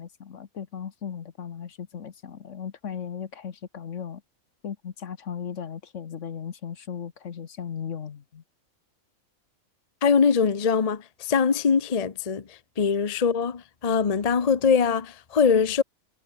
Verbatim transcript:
想的，对方父母的爸妈是怎么想的，然后突然间就开始搞这种非常家长里短的帖子的人情世故，开始向你涌来。还有那种你知道吗？相亲帖子，比如说呃门当户对啊，或者是说。